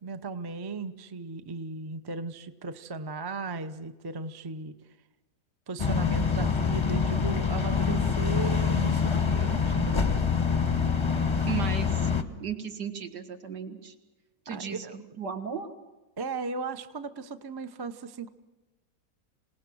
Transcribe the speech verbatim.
mentalmente e, e em termos de profissionais, e em termos de posicionamento na vida, e, tipo, amadurecer emocionalmente. Mas em que sentido exatamente? Tu Ah, disse eu, o amor? é, eu acho que quando a pessoa tem uma infância assim